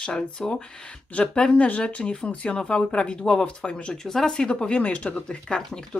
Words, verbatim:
Strzelcu, że pewne rzeczy nie funkcjonowały prawidłowo w Twoim życiu. Zaraz jej dopowiemy jeszcze do tych kart niektórych